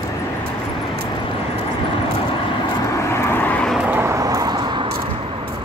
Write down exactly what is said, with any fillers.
(no speech)